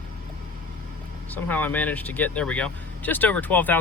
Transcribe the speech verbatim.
Somehow I managed to get, there we go, just over twelve thousand